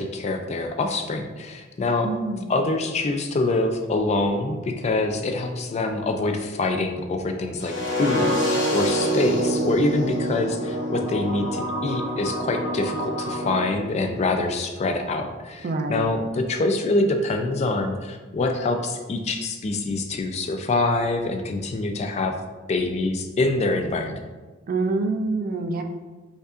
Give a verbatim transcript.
take care of their offspring. Now, others choose to live alone because it helps them avoid fighting over things like food or space, or even because what they need to eat is quite difficult to find and rather spread out. Right. Now, the choice really depends on what helps each species to survive and continue to have babies in their environment. Mm, yeah.